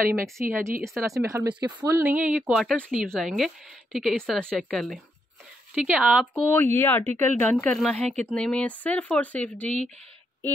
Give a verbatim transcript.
सारी मैक्सी है जी। इस तरह से मेरे ख्याल में इसके फुल नहीं है, ये क्वार्टर स्लीव्स आएंगे, ठीक है। इस तरह से चेक कर लें, ठीक है। आपको ये आर्टिकल डन करना है कितने में, सिर्फ और सिर्फ जी